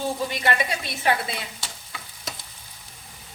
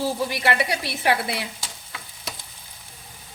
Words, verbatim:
Soup ਵੀ ਕੱਢ ਕੇ ਪੀ ਸਕਦੇ ਆ।